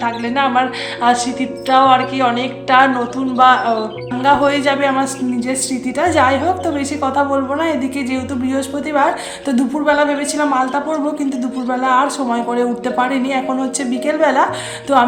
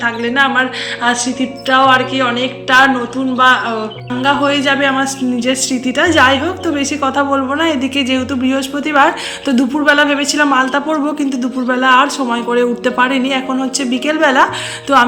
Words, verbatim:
থাকলে না আমার স্মৃতিটাও আর কি অনেকটা নতুন বা ভাঙ্গা হয়ে যাবে আমার নিজের স্মৃতিটা। যাই হোক, তো বেশি কথা বলবো না। এদিকে যেহেতু বৃহস্পতিবার, তো দুপুরবেলা ভেবেছিলাম আলতা পরবো, কিন্তু দুপুরবেলা আর সময় করে উঠতে পারিনি। এখন হচ্ছে বিকেলবেলা, তো